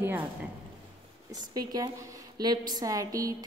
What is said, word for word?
दिया आता है। इस पे क्या है, लिप्स है, टीथ